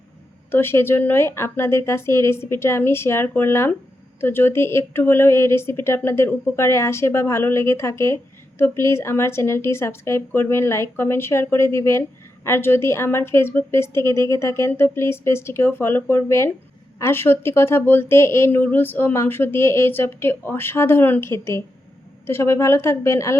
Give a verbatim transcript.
তো সেজন্যই আপনাদের কাছে এই রেসিপিটা আমি শেয়ার করলাম। তো যদি একটু হলেও এই রেসিপিটা আপনাদের উপকারে আসে বা ভালো লেগে থাকে তো প্লিজ আমার চ্যানেলটি সাবস্ক্রাইব করবেন, লাইক কমেন্ট শেয়ার করে দিবেন। আর যদি আমার ফেসবুক পেজ থেকে দেখে থাকেন তো প্লিজ পেজটিকেও ফলো করবেন। আর সত্যি কথা বলতে এই নুডলস ও মাংস দিয়ে এই চপটি অসাধারণ খেতে। তো সবাই ভালো থাকবেন। আল্লাহ